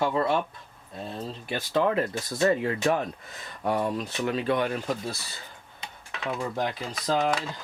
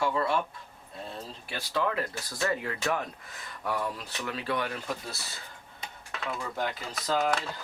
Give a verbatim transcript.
cover up and get started. This is it, you're done. Um, so let me go ahead and put this cover back inside.